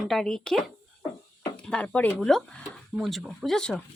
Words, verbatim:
রেখে তারপর এগুলো মুছবো, বুঝেছো?